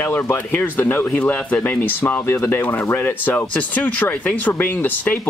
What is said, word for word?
But here's the note he left that made me smile the other day when I read it. So it says, to Trey, thanks for being the staple